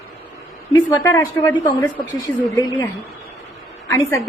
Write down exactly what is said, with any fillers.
मी स्वतः राष्ट्रवादी काँग्रेस पक्षाशी जोडलेली आहे आणि सध्या